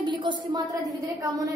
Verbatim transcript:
glucose की मात्रा धीरे धीरे कम होने